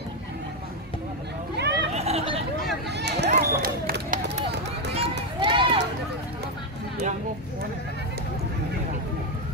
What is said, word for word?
Yang